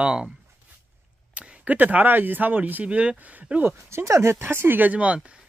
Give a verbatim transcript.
어. 그때 달아야지 삼월 이십일. 그리고 진짜 내가 다시 얘기하지만